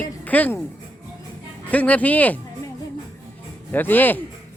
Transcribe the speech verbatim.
ครึ่งครึ่งนาทีเดี๋ยวที